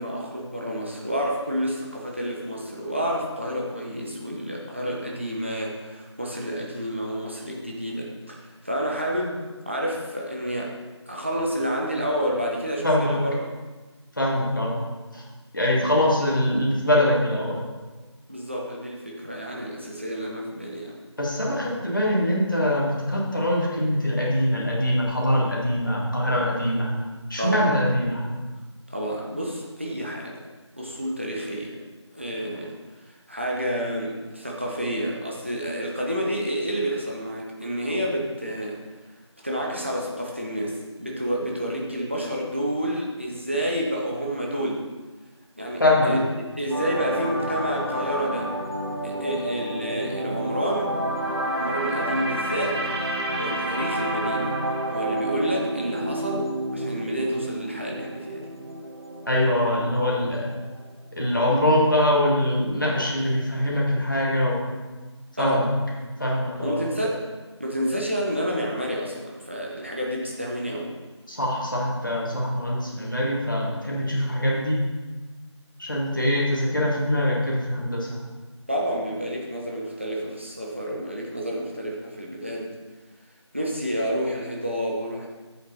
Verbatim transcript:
اخرج بره مصر واعرف كل الثقافات اللي في مصر واعرف القاهره كويس والقاهره القديمه مصر القديمه ومصر الجديده. فانا حابب عارف اني اخلص اللي عندي الاول بعد كده اشوف اللي فاهمك بره. فاهمك اه يعني تخلص اللي في بلدك الأول. بالظبط دي الفكره يعني الاساسيه اللي انا في بالي يعني. بس أنا خدت بالي إن أنت بتكتر أوي في كلمة القديمة القديمة الحضارة القديمة القاهرة القديمة، اشمعنى طبعا القديمة؟ طبعا بص اي حاجه اصول تاريخيه آه، حاجه ثقافيه. اصل القديمه دي ايه اللي بيحصل معاك ان هي بت بتنعكس على ثقافه الناس، بتو... بتوريك البشر دول ازاي بقوا هم دول. يعني فاهمك إ- ازاي بقى في مجتمع القاهره ده ال- ال- العمران العمران القديم بالذات وتاريخ المدينه هو اللي بيقول لك اللي حصل عشان المدينه توصل للحاله اللي احنا فيها دي. أيوه اللي هو ال- العمران بقى والنقش اللي بيفهمك الحاجة و... اه فاهمك فاهمك وما اه تنساش ما تنساش ان انا معماري اصلا فالحاجات دي بتستهويني قوي. صح صح أنت صح مهندس معماري فبتحب تشوف الحاجات دي عشان انت ايه تذاكرها في دماغك كده في الهندسة. طبعا بيبقى ليك نظرة مختلفة في السفر وبيبقى ليك نظرة مختلفة في البلاد. نفسي اروح الهضاب واروح